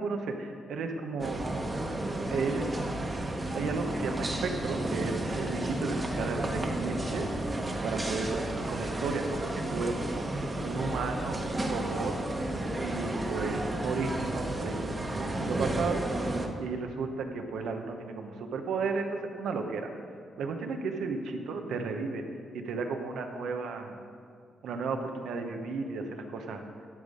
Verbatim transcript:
no sé, eres como eh, ella no quería respecto que necesito escuchar a la gente para poder ver la historia, porque fue humano, morir, lo pasado, y resulta que pues la luna tiene como superpoder, entonces una loquera. La cuestión es que ese bichito te revive y te da como una nueva, una nueva oportunidad de vivir y de hacer las cosas